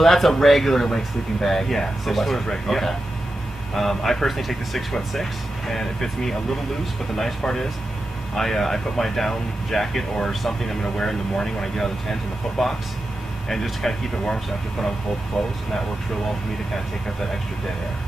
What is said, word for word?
So that's a regular length sleeping bag? Yeah, six foot is regular. Okay. Yeah. Um, I personally take the six foot six, and it fits me a little loose, but the nice part is I, uh, I put my down jacket or something I'm going to wear in the morning when I get out of the tent in the foot box, and just to kind of keep it warm so I have to put on cold clothes, and that works real well for me to kind of take up that extra dead air.